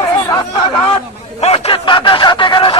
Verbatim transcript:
রাস্তাঘাট মসজিদ মাদ্রাসা থেকে